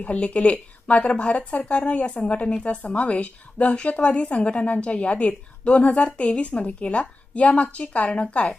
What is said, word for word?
हल्ले केले। मात्र भारत सरकारनं या संघटनेचा समावेश दहशतवादी संघटनांच्या यादीत दोन हजार तेवीस मध्ये केला। यामागची कारणं काय